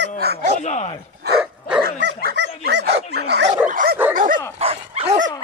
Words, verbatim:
가자.